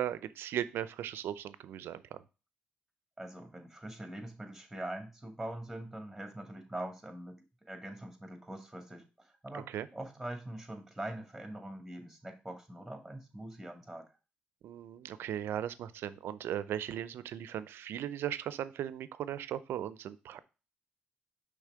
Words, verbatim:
äh, gezielt mehr frisches Obst und Gemüse einplanen? Also, wenn frische Lebensmittel schwer einzubauen sind, dann helfen natürlich Nahrungsergänzungsmittel kurzfristig. Aber Okay. oft reichen schon kleine Veränderungen wie eben Snackboxen oder auch ein Smoothie am Tag. Mhm, okay, ja, das macht Sinn. Und, äh, welche Lebensmittel liefern viele dieser stressanfälligen Mikronährstoffe und sind